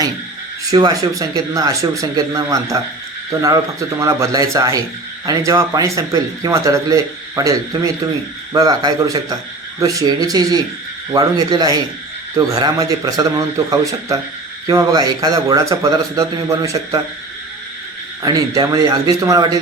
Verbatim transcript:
नाही. शुभ अशुभ संकेत न अशुभ संकेत न मानता तो नारळ फक्त तुम्हाला बदलायचा आहे. आणि जेव्हा पाणी संपेल किंवा तडकले वाटेल तुम्ही तुम्ही बघा काय करू शकता. तो शेळीची जी वाढून घेतलेला आहे तो घरामध्ये प्रसाद म्हणून तो खाऊ शकता. किंवा बघा एखादा गोडाचा पदार्थसुद्धा तुम्ही बनवू शकता आणि त्यामध्ये अगदीच तुम्हाला वाटेल